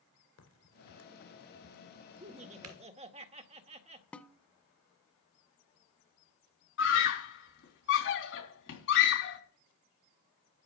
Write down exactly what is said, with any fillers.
(no speech)